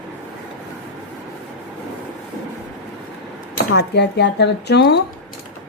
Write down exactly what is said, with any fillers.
हाथ के हाथ क्या आता है बच्चों?